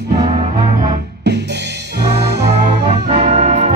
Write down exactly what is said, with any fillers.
(no speech)